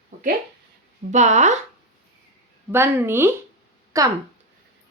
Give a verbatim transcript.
Okay. ಬಾ, ಬನ್ನಿ, come.